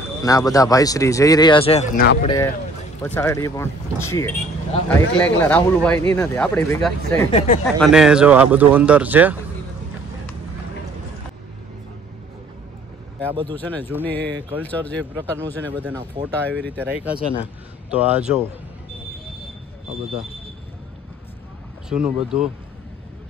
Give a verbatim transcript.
ને આ બધા ભાઈશ્રી જઈ રહ્યા છે ને આપણે પછાડી પણ છીએ. આ એકલા એકલા રાહુલભાઈ ની નથી, આપણે ભેગા છે. અને જો આ બધું અંદર છે, આ બધું છે ને જૂની કલ્ચર જે પ્રકારનું છે ને બધાના ફોટા એવી રીતે રાખ્યા છે ને. તો આ જો આ બધા જૂનું બધું